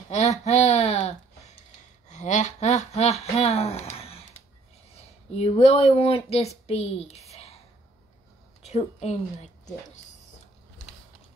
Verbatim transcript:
You really want this beef to end like this.